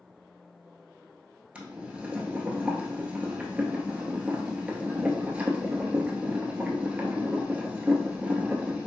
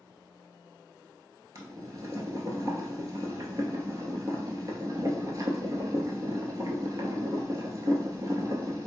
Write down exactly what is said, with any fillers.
(no speech)